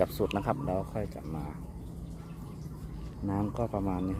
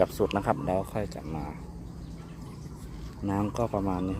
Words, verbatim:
จับสุดนะครับแล้วค่อยจับมาน้ำก็ประมาณนี้